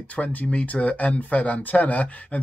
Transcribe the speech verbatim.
twenty meter end-fed antenna and